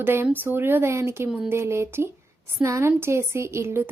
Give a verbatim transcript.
ఉదయం సూర్యోదయానికి ముందే లేచి స్నానం చేసి ఇల్లు